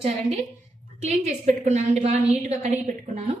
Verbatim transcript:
వచ్చానండి. క్లీన్ చేసి పెట్టుకున్నానండి, బాగా నీట్గా కడిగి పెట్టుకున్నాను.